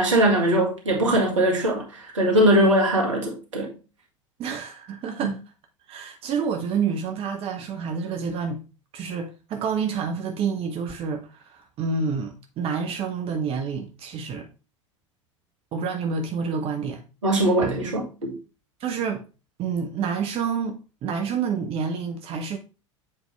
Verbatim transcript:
现在感觉就也不可能回得去了，感觉更多人为了他的儿子。对。其实我觉得女生她在生孩子这个阶段，就是她高龄产妇的定义就是，嗯，男生的年龄。其实我不知道你有没有听过这个观点，啊，什么观点？你说。就是嗯，男生男生的年龄才是